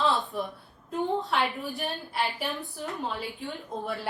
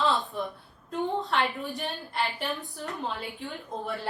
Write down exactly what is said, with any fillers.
of two hydrogen atoms molecule overlap.